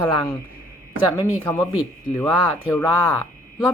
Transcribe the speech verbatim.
พลังจะไม่มีคำว่าบิดหรือว่าเทลรารอบ